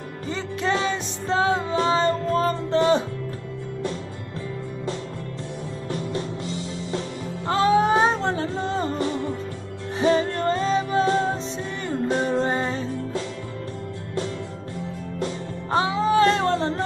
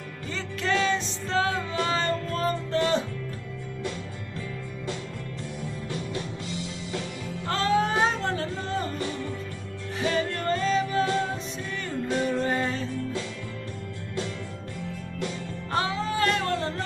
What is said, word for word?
You can't stop, I wonder. All I wanna know, have you ever seen the rain? I wanna know.